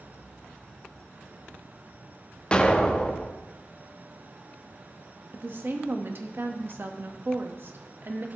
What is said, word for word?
At the same moment he found himself in a forest, and